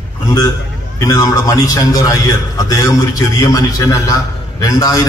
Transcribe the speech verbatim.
ഉണ്ട്. പിന്നെ നമ്മുടെ മണിശങ്കർ അയ്യർ, അദ്ദേഹം ഒരു ചെറിയ മനുഷ്യനല്ല. രണ്ടായിരം